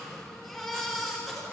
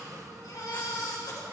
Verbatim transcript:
(no speech)